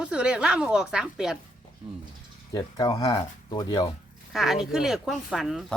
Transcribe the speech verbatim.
ซื้อเลขล่ามาออกสามแปดเจ็ดเก้าห้าตัวเดียวค่ะอันนี้คือเลขความฝัน